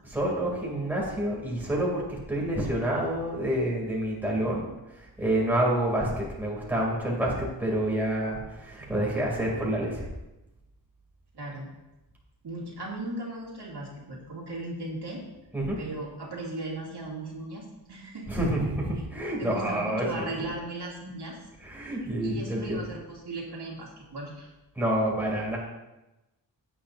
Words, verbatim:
Solo gimnasio y solo porque estoy lesionado de, de mi talón. Eh, no hago básquet, me gustaba mucho el básquet, pero ya lo dejé de hacer por la lesión. Claro. Much- a mí nunca me gustó el básquetbol, como que lo intenté, Ujú. pero aprecié demasiado mis uñas. Me gusta mucho No, sí, arreglarme las uñas y sí, te eso no iba a entiendo. ser posible con el básquetbol. No, para nada.